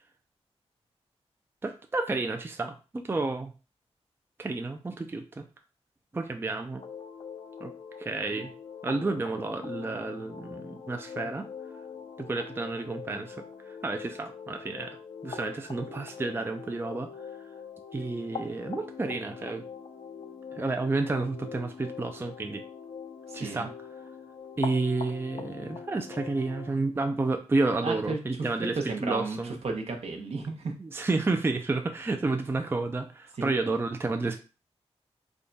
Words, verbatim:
Però, però carino, ci sta. Molto carino, molto cute. Poi che abbiamo? Ok. Al due abbiamo lo- l- l- una sfera di quelle che danno ricompense. Vabbè, ci sta, alla fine. Giustamente essendo un pass deve dare un po' di roba. E è molto carina, cioè. Vabbè, ovviamente hanno tutto il tema Spirit Blossom, quindi ci Sì. sta. E è stra carina. cioè, un po'- Io adoro Anche il tema delle ciuffetto Spirit sembra un Blossom. ciuffo di capelli. Sì, è vero. Sembra tipo una coda. Sì. Però io adoro il tema delle